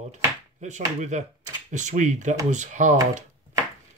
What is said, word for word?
Let's try with a, a swede that was hard.